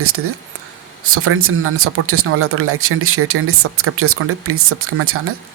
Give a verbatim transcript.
List ఇది. So friends, నన్ను support చేసిన వాళ్ళతో లైక్ చేయండి, షేర్ చేయండి, సబ్స్క్రైబ్ చేసుకోండి. Please subscribe my channel.